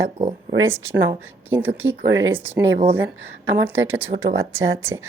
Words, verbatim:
থাকো, রেস্ট নাও। কিন্তু কি করে রেস্ট নেই বলেন? আমার তো একটা ছোট বাচ্চা আছে।